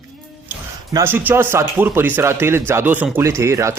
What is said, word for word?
नाशिकच्या सातपूर परिसरातील जाधव संकुल येथे रात्री